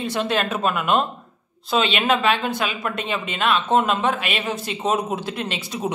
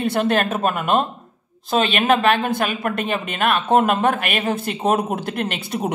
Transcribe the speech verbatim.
Details வந்து enter பண்ணணும். So என்ன பேங்க்னு செலக்ட் பண்ணிட்டீங்க அப்படின்னா அக்கௌண்ட் நம்பர் ஐஎஃப்எஸ்சி கோடு கொடுத்துட்டு நெக்ஸ்ட் கொடு